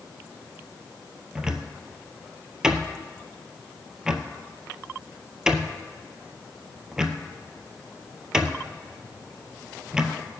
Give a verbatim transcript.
(no speech)